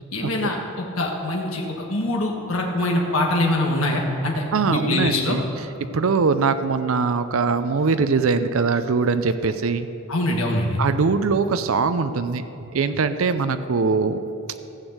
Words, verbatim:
ఏవైనా ఒక మంచి ఒక మూడు రకమైన పాటలేమైనా ఉన్నాయా? అంటే ఆ! మీ ప్లే ఉన్నాయండి. లిస్ట్‌లో? ఇప్పుడు నాకు మొన్న ఒక మూవీ రిలీజ్ అయింది కదా! 'డూడ్' అని చెప్పేసి. అవునండి. అవునండి. ఆ 'డూడ్‌లో' ఒక సాంగ్ ఉంటుంది. ఏంటంటే మనకు